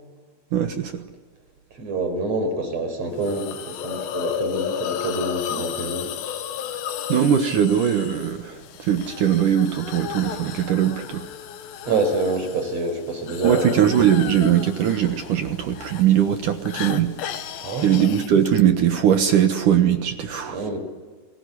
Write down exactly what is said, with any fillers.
Ouais, c'est ça. Tu verras bien, après ça reste sympa, hein. De toute façon, tu peux avoir ta musique avec la bonne nourriture dans la maison. Non, moi aussi j'adorais euh, tu sais, le petit calendrier où t'entourais tout, enfin le catalogue plutôt. Ouais, c'est vrai, j'ai passé, j'ai passé des heures Moi, tu sais qu'un jour, il y avait- j'avais un catalogue, j'avais, je crois que j'ai entouré plus de mille euros de cartes Pokémon. Il y avait des boosters et tout, je mettais fois sept fois huit j'étais fou. à.